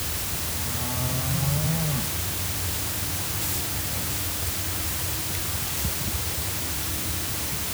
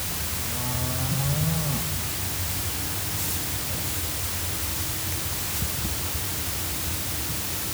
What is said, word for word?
(no speech)